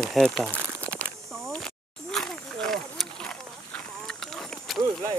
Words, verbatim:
hết à. Ừ, lại